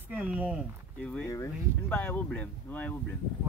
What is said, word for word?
Qu'est-ce que mon? C'est vrai? Oui. Pas de problème, pas de problème.